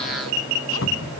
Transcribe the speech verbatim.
(no speech)